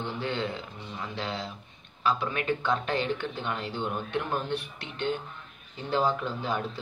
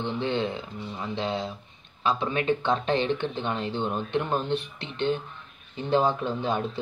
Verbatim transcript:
வந்து அந்த அப்புறமேட்டு கரெக்டாக எடுக்கிறதுக்கான இது வரும். திரும்ப வந்து சுற்றிக்கிட்டு இந்த வாக்கில் வந்து அடுத்து